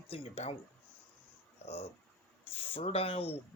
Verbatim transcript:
something about uh, fertile